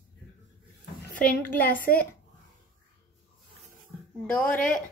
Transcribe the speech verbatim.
front class, door,